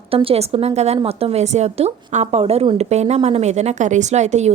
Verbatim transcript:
మొత్తం చేసుకున్నాం కదా అని మొత్తం వేసేయొద్దు. ఆ పౌడర్ ఉండిపోయినా మనం ఏదైనా కర్రీస్లో అయితే యూజ్